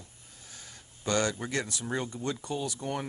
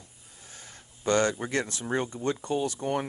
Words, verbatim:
But we're getting some real wood coils going